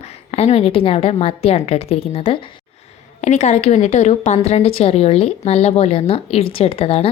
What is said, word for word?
അതിന് വേണ്ടിയിട്ട് ഞാൻ ഇവിടെ മത്തിയാണ് എടുത്തിരിക്കുന്നത്. ഇനി കറിക്ക് വേണ്ടിയിട്ട് ഒരു പന്ത്രണ്ട് ചെറിയുള്ളി നല്ലപോലെ ഒന്ന് ഇടിച്ചെടുത്തതാണ്.